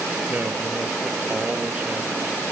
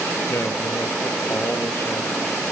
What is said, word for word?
Yeah, we have to all the time.